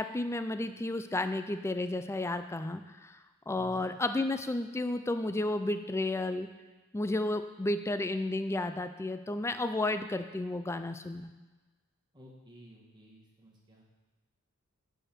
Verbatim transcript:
Happy memory थी उस गाने की, तेरे जैसा यार कहाँ। और अभी मैं सुनती हूँ तो मुझे वो बिट्रेयल, मुझे वो बिटर एंडिंग याद आती है, तो मैं अवॉइड करती हूँ वो गाना सुनना। ओके, ओके, समझ गया।